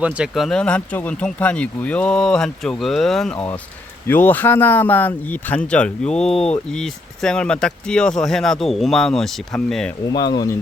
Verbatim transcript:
두 번째 거는 한쪽은 통판이고요. 한쪽은 어, 요 하나만 이 반절 요 이 쌩얼만 딱 띄어서 해놔도 오만 원씩 판매 오만 원인데